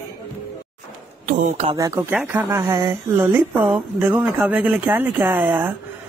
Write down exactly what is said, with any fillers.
तो काव्या को क्या खाना है? लॉलीपॉप। देखो मैं काव्या के लिए क्या लेके आया।